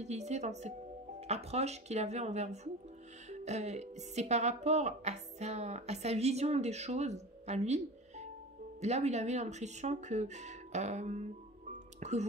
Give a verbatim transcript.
réalisé dans cette approche qu'il avait envers vous, euh, c'est par rapport à sa, à sa vision des choses, à lui, là où il avait l'impression que, euh, que vous